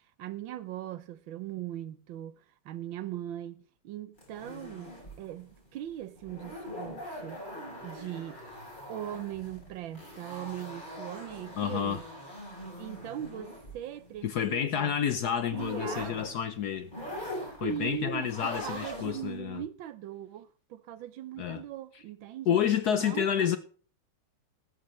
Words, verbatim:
A minha avó sofreu muito, a minha mãe, então, eh, cria-se um discurso de homem não presta, homem isso, homem Aham. aquilo. Então você Que foi bem precisa internalizado em vo nessas criar gerações mesmo. Foi bem Sim, por internalizado esse causa de discurso, né. muita dor, por causa de muita É. dor, entende? Hoje tá se Então internalizando